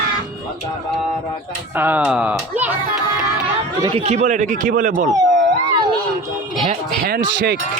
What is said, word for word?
এটাকে কি বলে? এটাকে কি বলে বল? হ্যান্ডশেক।